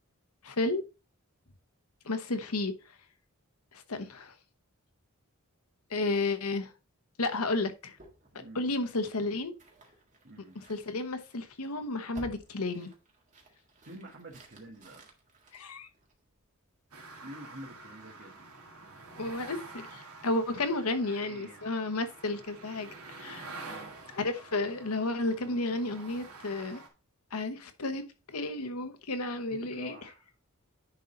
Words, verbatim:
فيلم مثل فيه. استنى. إيه... لا هقولك. قولي مسلسلين. مسلسلين مثل فيهم محمد الكيلاني. مين محمد الكيلاني بقى؟ مين محمد الكيلاني ده كده؟ ممثل. هو كان مغني يعني، بس هو مثل كذا حاجة. عارف اللي هو اللي كان بيغني أغنية آه، عارف طريق تاني ممكن أعمل إيه.